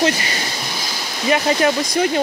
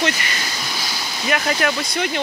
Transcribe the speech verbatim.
Хоть я хотя бы сегодня